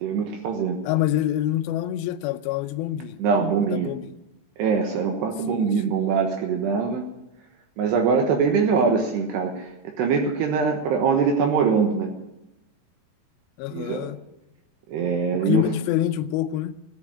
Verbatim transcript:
teve muito o que fazer. Ah, mas ele, ele não tomava injetável, tomava de bombinha. Não, Da bombinha. bombinha. É, só eram quatro Sim, bombinhas, sim. bombários que ele dava. Mas agora tá bem melhor, assim, cara. É também porque, né, pra onde ele tá morando, né? E já, Aham. é, O e clima é o- diferente um pouco, né?